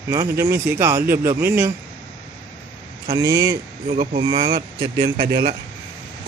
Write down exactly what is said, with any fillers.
เนาะถึงจะมีสีเก่าเหลือบๆนิดนึงคันนี้อยู่กับผมมาก็เจ็ดเดือนแปดเดือนละ